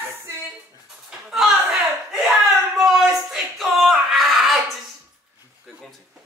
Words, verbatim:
Sim. Oh, é moço, tem coragem. Tem como sim.